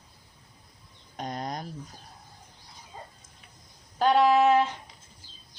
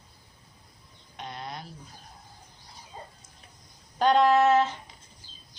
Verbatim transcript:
And ta-da!